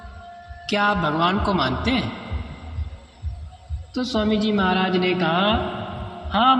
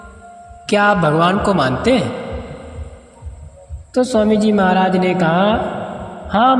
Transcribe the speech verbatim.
क्या आप भगवान को मानते हैं? तो स्वामी जी महाराज ने कहा, हाँ